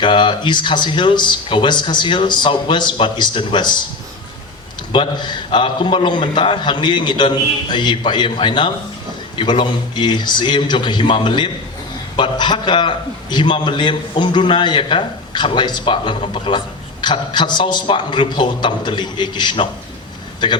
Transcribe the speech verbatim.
ke East Khasi Hills, ke West Khasi Hills, Southwest, but Eastern West. But uh, kumbalong menta hangni ngidon i pa em ainam ibalong i sim jo ke Himamalip, but haka Himamalip umduna ya ka khatlai spa lan pakla khat khat sau spa nripo tamtali e kishno.